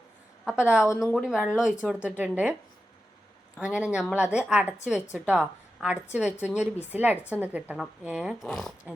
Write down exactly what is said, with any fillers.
അപ്പോൾ അതാ ഒന്നും കൂടി വെള്ളം ഒഴിച്ച് കൊടുത്തിട്ടുണ്ട്. അങ്ങനെ നമ്മളത് അടച്ച് വെച്ചിട്ടോ, അടച്ച് വെച്ചു. ഇനി ഒരു വിസിലടിച്ചൊന്ന് കിട്ടണം. ഏ